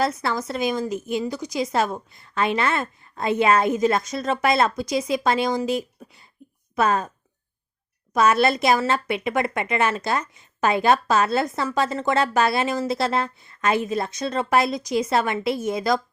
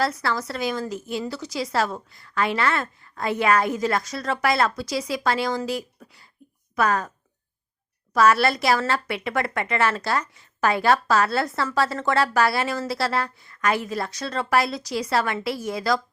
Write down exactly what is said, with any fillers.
చేయాల్సిన అవసరం ఏముంది, ఎందుకు చేశావు? అయినా అయ్యా ఐదు లక్షల రూపాయలు అప్పు చేసే పనే ఉంది, పా పార్లర్కి ఏమన్నా పెట్టుబడి పెట్టడానిక? పైగా పార్లర్ సంపాదన కూడా బాగానే ఉంది కదా. ఐదు లక్షల రూపాయలు చేసావంటే ఏదో